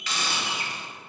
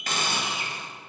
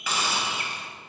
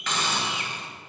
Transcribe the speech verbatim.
(no speech)